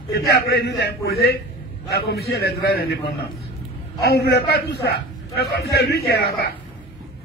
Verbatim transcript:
Et puis après, il nous a imposé la commission électorale indépendante. On ne voulait pas tout ça. Mais comme c'est lui qui est là-bas,